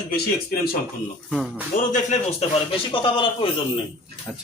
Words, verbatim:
বেশি এক্সপিরিয়েন্স সম্পন্ন, গরু দেখলে বুঝতে পারে, বেশি কথা বলার প্রয়োজন নেই।